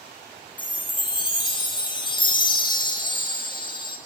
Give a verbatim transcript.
(no speech)